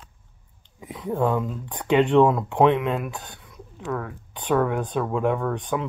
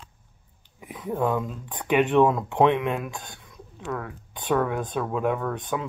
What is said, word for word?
um, schedule an appointment or service or whatever, some